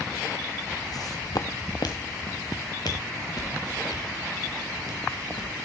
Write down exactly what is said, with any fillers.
(no speech)